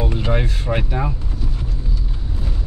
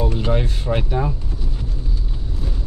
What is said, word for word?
all-wheel drive right now.